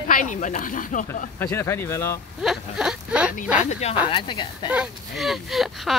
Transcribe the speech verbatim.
拍你们了，他现在拍你们了。你拿着就好了，这个对。好。